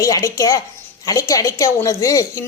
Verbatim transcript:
அடைக்க அடைக்க அடைக்க உனது